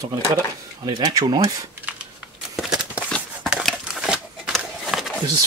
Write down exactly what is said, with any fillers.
Not going to cut it. I need an actual knife. This is